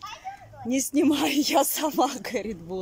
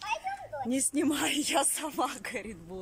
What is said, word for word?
Не снимай, я сама, говорит, буду.